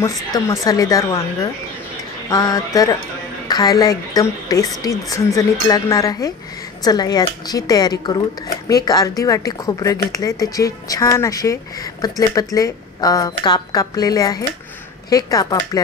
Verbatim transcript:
मस्त मसालेदार वांग, तर खायला एकदम टेस्टी झणझणीत लागणार आहे। चला याची तयारी करू। मी एक अर्धी वाटी खोबरं घेतले, त्याचे छान असे पतले पतले काप कापलेले आहे। हे काप आपल्याला